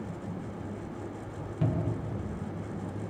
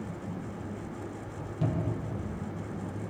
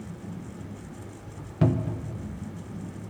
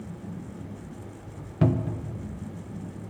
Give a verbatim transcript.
(no speech)